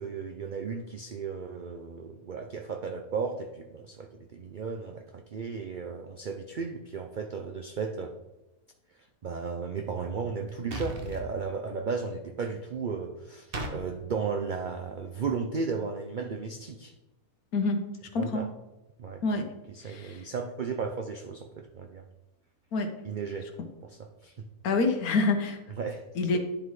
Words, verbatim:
Il y en a une qui s'est, euh, voilà, qui a frappé à notre porte, et puis bon, c'est vrai qu'elle était mignonne, on a craqué, et euh, on s'est habitué. Et puis en fait, euh, de ce fait, euh, ben, mes parents et moi, on aime tous les chats. Et à la, à la base, on n'était pas du tout euh, euh, dans la volonté d'avoir un animal domestique. Mhm, je comprends. Voilà. Ouais. Ouais, Il s'est il s'est imposé par la force des choses, en fait, on va dire. ouais, Il je neigeait comprends. pour ça. Ah oui? Ouais. Il est